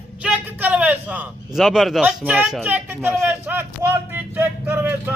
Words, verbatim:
Check करवे सा जबरदस्त माशाल्लाह चेक करवे सा क्वालिटी चेक करवे सा।